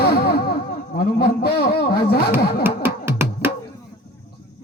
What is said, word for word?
म्हणून म्हणतो काय झालं